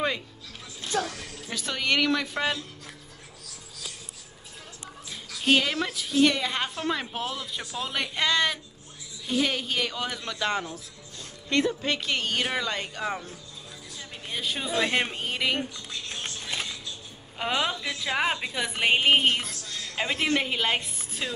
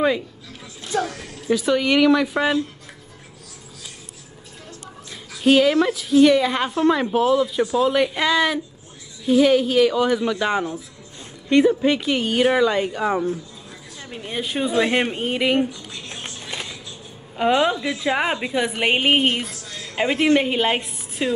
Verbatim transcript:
Wait, you're still eating, my friend? He ate much. He ate half of my bowl of Chipotle, and he ate he ate all his McDonald's. He's a picky eater. Like um, having issues with him eating. Oh, good job, because lately he's everything that he likes to